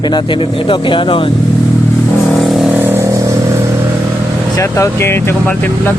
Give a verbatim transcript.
Pinatin ito kay ano. Shoutout kay Choco Martin Vlog.